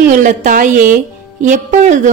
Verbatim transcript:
தாயே, எப்பொழுதும்